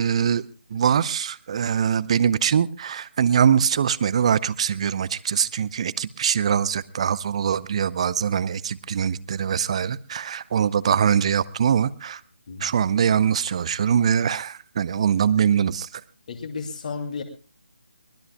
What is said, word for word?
var eee, benim için. Hani yalnız çalışmayı da daha çok seviyorum açıkçası. Çünkü ekip işi birazcık daha zor olabiliyor bazen. Hani ekip dinamikleri vesaire. Onu da daha önce yaptım ama şu anda yalnız çalışıyorum ve hani ondan memnunum. Peki biz son bir